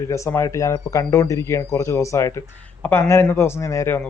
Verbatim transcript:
രസമായിട്ട് ഞാനിപ്പോൾ കണ്ടുകൊണ്ടിരിക്കുകയാണ് കുറച്ച് ദിവസമായിട്ട്. അപ്പോൾ അങ്ങനെ ഇന്നത്തെ ദിവസം ഞാൻ നേരെ വന്നു